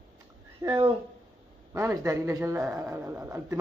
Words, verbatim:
Manage dari leisure al